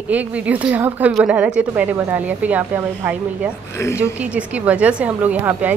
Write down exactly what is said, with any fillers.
एक वीडियो तो यहाँ का भी बनाना चाहिए, तो मैंने बना लिया। फिर यहाँ पे हमें भाई मिल गया जो कि जिसकी वजह से हम लोग यहाँ पे आए।